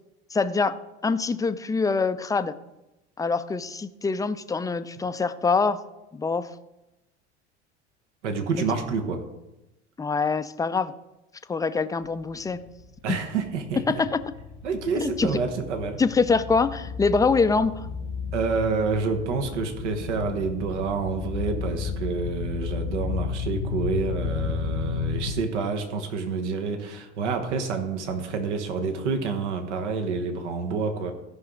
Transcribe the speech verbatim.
ça devient un petit peu plus euh, crade. Alors que si tes jambes, tu t'en tu t'en sers pas, bof. Bah, du coup, tu Et marches tu... plus, quoi. Ouais, c'est pas grave. Je trouverai quelqu'un pour me pousser. Ok, c'est Tu, pas pré- mal, c'est pas mal. tu préfères quoi? Les bras ou les jambes? Euh, je pense que je préfère les bras en vrai parce que j'adore marcher, courir. Euh, je sais pas, je pense que je me dirais, ouais, après ça me, ça me freinerait sur des trucs, hein, pareil, les, les bras en bois, quoi.